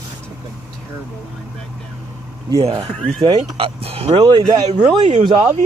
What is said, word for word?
I took a terrible line back down. Yeah, you think? Really? That really? It was obvious?